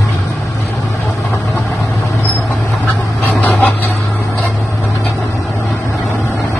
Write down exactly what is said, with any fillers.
(no speech)